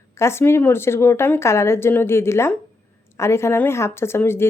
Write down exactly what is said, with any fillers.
কাশ্মীরি মরিচের গুঁড়োটা আমি কালারের জন্য দিয়ে দিলাম। আর এখানে আমি হাফ চা চামচ দিয়ে